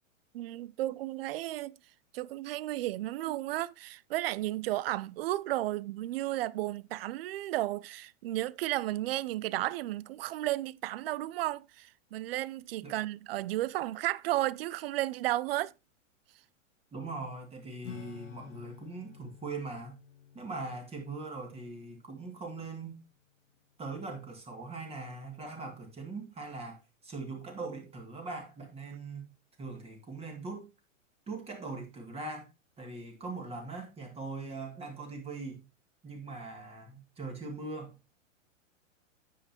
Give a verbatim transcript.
Ừ, tôi cũng thấy tôi cũng thấy nguy hiểm lắm luôn á, với lại những chỗ ẩm ướt rồi như là bồn tắm đồ, nhớ khi là mình nghe những cái đó thì mình cũng không lên đi tắm đâu đúng không, mình lên chỉ cần ở dưới phòng khách thôi chứ không lên đi đâu hết. Đúng rồi, tại vì mọi người cũng thường khuyên mà nếu mà trời mưa rồi thì cũng không nên tới gần cửa sổ hay là ra vào cửa chính hay là sử dụng các đồ điện tử á bạn bạn nên thường thì cũng nên rút rút các đồ điện tử ra. Tại vì có một lần á nhà tôi ờ, đang coi tivi nhưng mà trời chưa mưa,